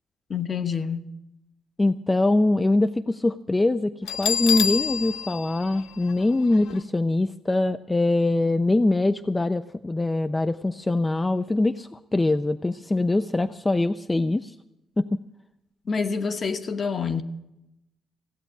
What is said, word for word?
Entendi. Então, eu ainda fico surpresa que quase ninguém ouviu falar, nem nutricionista, eh, nem médico da área fu eh, da área funcional, eu fico bem surpresa, penso assim: "Meu Deus, será que só eu sei isso?". Mas e você estudou onde?